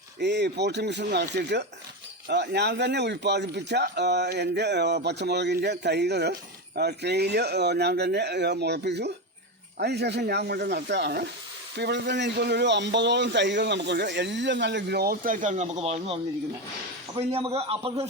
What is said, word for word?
ഈ poultry mission നടത്തിയിട്ട് ഞാൻ തന്നെ ഉൽപ്പാദിപ്പിച്ച എൻ്റെ പച്ചമുളകിൻ്റെ തൈകൾ ട്രെയിൽ ഞാൻ തന്നെ മുളപ്പിച്ചു. അതിനുശേഷം ഞാൻ കൊണ്ട് നട്ടതാണ്. ഇപ്പോൾ ഇവിടെ തന്നെ എനിക്കൊരു അമ്പതോളം തൈകൾ നമുക്കുണ്ട്. എല്ലാം നല്ല ഗ്രോത്ത് ആയിട്ടാണ് നമുക്ക് വളർന്നു വന്നിരിക്കുന്നത്. അപ്പോൾ ഇനി നമുക്ക് അപ്പുറത്തെ